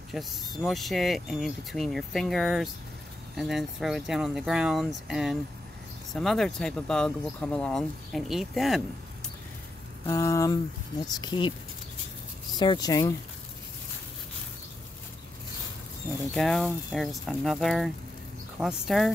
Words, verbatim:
Just smush it and in between your fingers, and then throw it down on the ground, and some other type of bug will come along and eat them. Um, let's keep searching. There we go. There's another cluster.